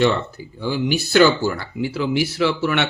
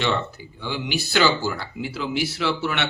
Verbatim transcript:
જવાબ થઈ ગયો। હવે મિશ્ર અપૂર્ણાંક મિત્રો, મિશ્ર અપૂર્ણાંક